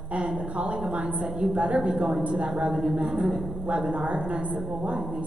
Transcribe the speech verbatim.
And a colleague of mine said, you better be going to that revenue management webinar. And I said, well, why? And they